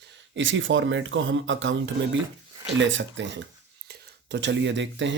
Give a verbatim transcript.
इसी फॉर्मेट को हम अकाउंट में भी ले सकते हैं। तो चलिए देखते हैं।